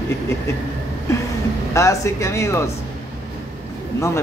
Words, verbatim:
Así que amigos, no me